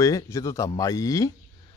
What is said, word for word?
že to tam mají.